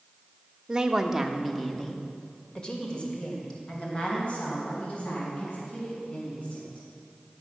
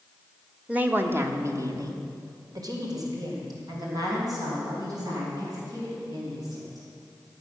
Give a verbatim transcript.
Lay one down immediately." The genie disappeared, and Aladdin saw what he desired executed in an instant.